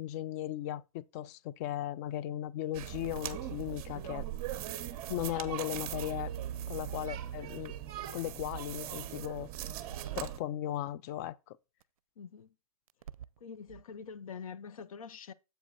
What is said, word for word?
ingegneria piuttosto che magari una biologia o una chimica che non erano delle materie con la quale mi con le quali mi sentivo troppo a mio agio, ecco. Mh-mh. Quindi se ho capito bene hai basato la scel